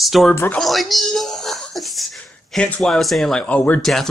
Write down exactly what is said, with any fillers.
story broke. I'm like, yes! Hence why I was saying, like, oh, we're definitely